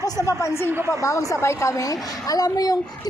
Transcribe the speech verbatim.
Tapos napapansin ko pa ba kung sabay kami? Alam mo yung